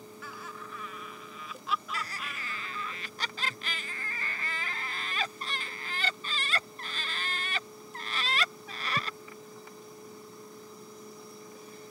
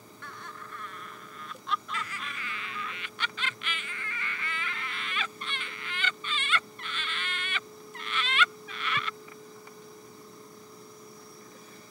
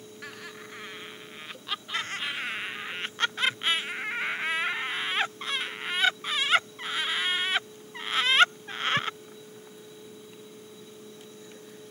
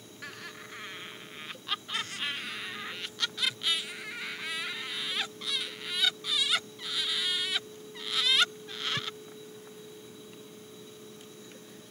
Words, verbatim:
(no speech)